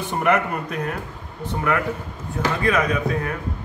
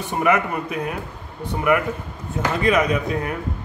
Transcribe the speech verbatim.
सम्राट बनते हैं वो सम्राट जहांगीर आ जाते हैं।